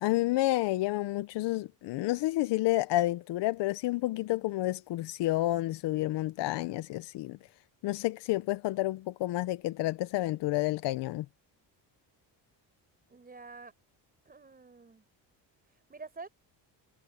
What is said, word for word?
A mí me llaman mucho esos, no sé si decirle aventura, pero sí un poquito como de excursión, de subir montañas y así. No sé si me puedes contar un poco más de qué trata esa aventura del cañón. Ya. mm, Mira, ¿sabes?